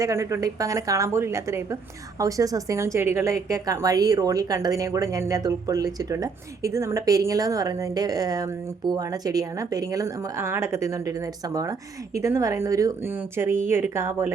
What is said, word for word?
കണ്ടിട്ടുണ്ട്. ഇപ്പം അങ്ങനെ കാണാൻ പോലും ഇല്ലാത്ത ടൈപ്പ് ഔഷധ സസ്യങ്ങളും ചെടികളൊക്കെ വഴി റോഡിൽ കണ്ടതിനെയും കൂടെ ഞാൻ ഇതിനകത്ത് ഉൾക്കൊള്ളിച്ചിട്ടുണ്ട്. ഇത് നമ്മുടെ പെരിങ്ങലം എന്ന് പറയുന്നതിൻ്റെ പൂവാണ്, ചെടിയാണ്. പെരിങ്ങലം ആടൊക്കെ തിന്നുകൊണ്ടിരുന്ന ഒരു സംഭവമാണ്. ഇതെന്ന് പറയുന്ന ഒരു ചെറിയൊരു കാ പോലെ